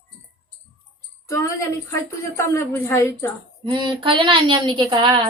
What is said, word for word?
तो हम जानी खाई तू जब हमने बुझाई तो हम्म खाली ना हमने के कहा